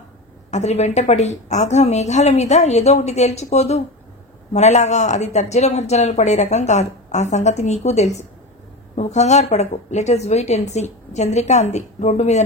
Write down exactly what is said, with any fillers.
అతడి వెంటపడి ఆగా మేఘాల మీద ఏదో ఒకటి తేల్చుకోదు. మనలాగా అది తర్జన భర్జనలు పడే రకం కాదు. ఆ సంగతి నీకు తెలుసు. నువ్వు కంగారు పడకు. Let us wait and see Chandrika అంది రోడ్డు మీద